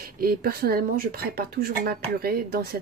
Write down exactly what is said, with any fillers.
Et personnellement, je prépare toujours ma purée dans cette